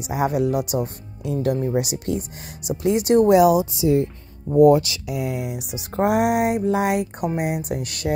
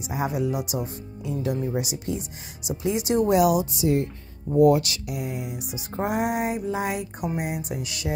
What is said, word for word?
I have a lot of Indomie recipes, so please do well to watch and subscribe, like, comment and share.